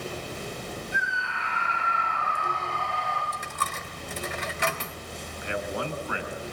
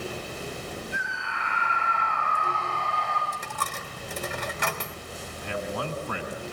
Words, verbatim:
Have one friend.